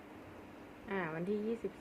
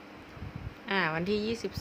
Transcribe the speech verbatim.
อ่าวันที่ยี่สิบ